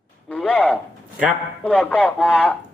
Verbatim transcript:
นี่ก็ครับก็บอกก็มา